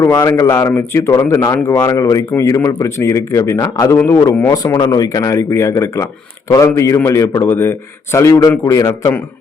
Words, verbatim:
ஒரு வாரங்கள் ஆரம்பித்து தொடர்ந்து நான்கு வாரங்கள் வரைக்கும் இருமல் பிரச்சனை இருக்குது அப்படின்னா அது வந்து ஒரு மோசமான நோய்க்கான அறிகுறியாக இருக்கலாம். தொடர்ந்து இருமல் ஏற்படுவது, சளியுடன் கூடிய ரத்தம்